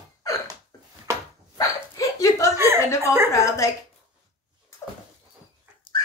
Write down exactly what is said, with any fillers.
You love your end of all proud, like.